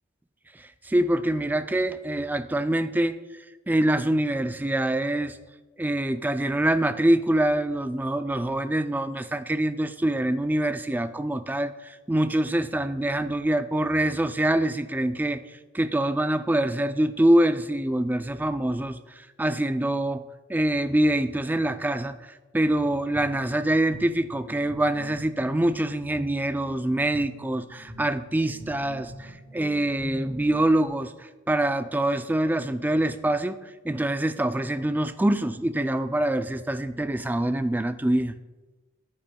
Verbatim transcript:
Sí, porque mira que eh, actualmente eh, las universidades eh, cayeron las matrículas, los, nuevos- los jóvenes no, no están queriendo estudiar en universidad como tal, muchos se están dejando guiar por redes sociales y creen que, que todos van a poder ser youtubers y volverse famosos haciendo eh, videitos en la casa, pero la NASA ya identificó que va a necesitar muchos ingenieros, médicos, artistas, eh, biólogos para todo esto del asunto del espacio, entonces está ofreciendo unos cursos y te llamo para ver si estás interesado en enviar a tu hija.